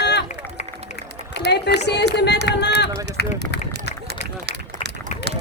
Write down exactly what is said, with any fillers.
Hleypur síðustu metrana.